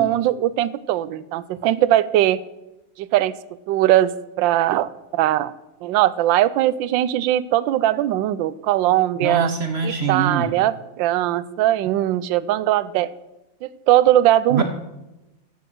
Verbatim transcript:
mundo o tempo todo. Então, você sempre vai ter diferentes culturas para... Nossa, lá eu conheci gente de todo lugar do mundo. Colômbia, Nossa, Itália, França, Índia, Bangladesh, de todo lugar do mundo.